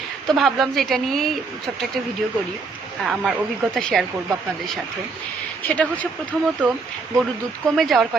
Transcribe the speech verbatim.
তো ভাবলাম যে এটা নিয়েই ছোট্ট একটা ভিডিও করি, আমার অভিজ্ঞতা শেয়ার করবো আপনাদের সাথে। সেটা হচ্ছে প্রথমত গরুর দুধ কমে যাওয়ার